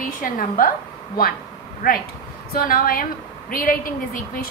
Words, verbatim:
equation number one, right? So now I am rewriting this equation